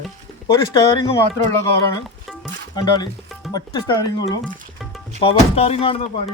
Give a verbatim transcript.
ഒരു സ്റ്റെയറിംഗ് മാത്രമുള്ള കാറാണ്. കണ്ടാൽ ഒറ്റ സ്റ്റെയറിംഗ് ഉള്ളൂ. പവർ സ്റ്റെയറിംഗ് ആണെന്ന് പറയും.